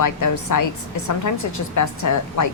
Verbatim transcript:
like those sites, sometimes it's just best to like